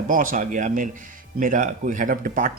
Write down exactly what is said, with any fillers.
boss आ गया, मेरे मेरा कोई हेड ऑफ डिपार्टमेंट